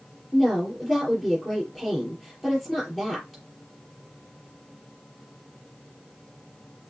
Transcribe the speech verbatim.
No, that would be a great pain, but it's not that.